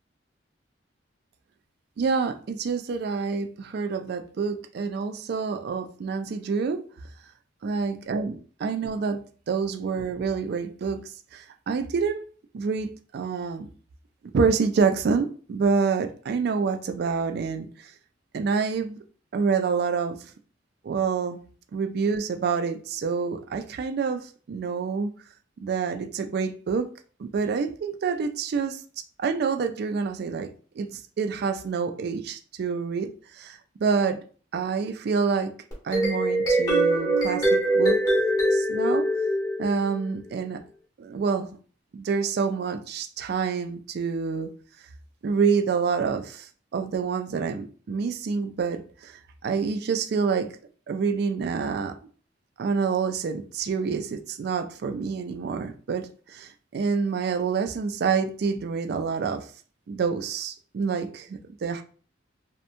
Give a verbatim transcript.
Yeah, it's just that I've heard of that book and also of Nancy Drew. Like, I, I know that those were really great books. I didn't read um, Percy Jackson, but I know what's about, and and I've read a lot of, well, reviews about it, so I kind of know that it's a great book. But I think that it's just, I know that you're gonna say like it's it has no age to read, but I feel like I'm more into classic books now. Um, and well, there's so much time to read a lot of of the ones that I'm missing, but I just feel like reading a, an adolescent series, it's not for me anymore. But in my adolescence, I did read a lot of those, like the